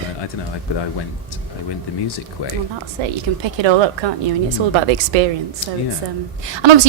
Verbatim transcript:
Uh, I don't know, I, but I went I went the music way. Well, that's it. You can pick it all up, can't you? And it's mm. all about the experience. So yeah. it's um, and obviously